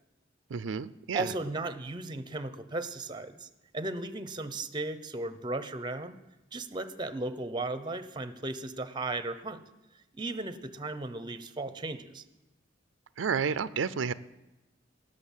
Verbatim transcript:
Mhm. Yeah. Also, not using chemical pesticides and then leaving some sticks or brush around just lets that local wildlife find places to hide or hunt, even if the time when the leaves fall changes. All right. I'll definitely